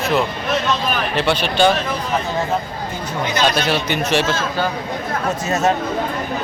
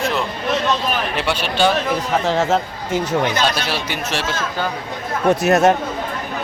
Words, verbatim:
পাঁচশো, এই পাশেরটা সাতাশ হাজার তিনশো ভাই, সাতাশ হাজার তিনশো, এই পাশেরটা পঁচিশ হাজার